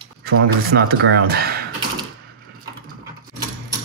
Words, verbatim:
As long as it's not the ground.